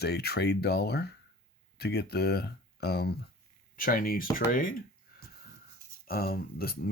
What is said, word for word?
They trade dollar to get the um, Chinese trade. Um, the